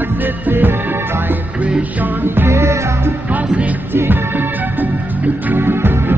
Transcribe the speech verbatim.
Positive vibration, yeah, positive.